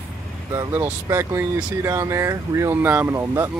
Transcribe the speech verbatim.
The little speckling you see down there, real nominal, nothing